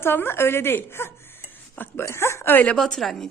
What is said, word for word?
Tamam mı? Öyle değil. Heh. Bak böyle. Heh. Öyle batır anneciğim.